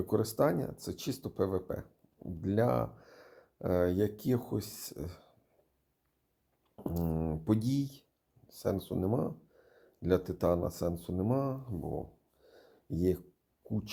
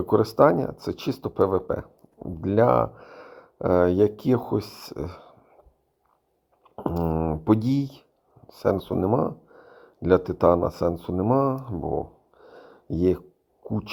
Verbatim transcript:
Використання – це чисто ПВП. Для е, якихось е, подій сенсу нема, для Титана сенсу нема, бо є куча